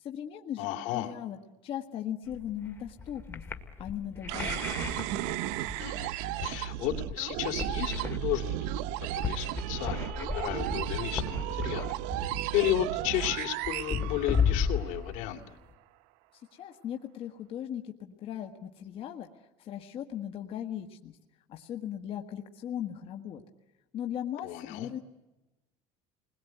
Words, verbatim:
Современные же Ага. материалы часто ориентированы на доступность, а не на долговечность. Вот сейчас есть художники, которые специально выбирают долговечные материалы. Или вот чаще используют более дешевые варианты. Сейчас некоторые художники подбирают материалы с расчетом на долговечность, особенно для коллекционных работ. Но для массовых Понял.